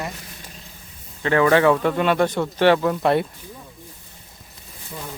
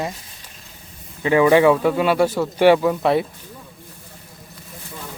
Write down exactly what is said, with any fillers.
इकडे एवढ्या गवतातून आता शोधतोय आपण पाईप.